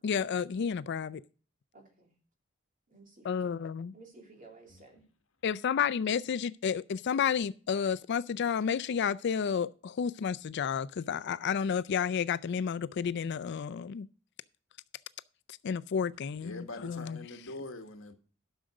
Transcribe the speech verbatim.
Yeah, uh, he in a private. Okay. Let me see. Um, let me see if he got what he's saying. If somebody message, if, if somebody uh sponsored y'all, make sure y'all tell who sponsored y'all, cause I, I I don't know if y'all here got the memo to put it in the um in the fourth thing. Everybody um, turned in the door when they